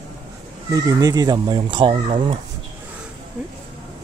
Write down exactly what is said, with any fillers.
呢邊呢啲就唔係用燙籠喎。